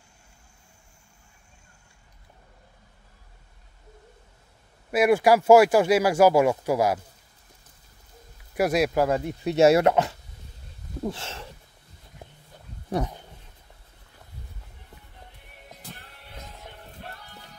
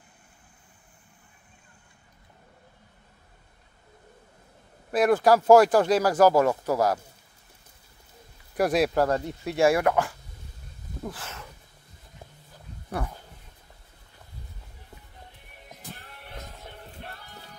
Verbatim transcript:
Véruskám, folytasd, én meg zabolok tovább. Középre vedd, itt figyelj oda. Na.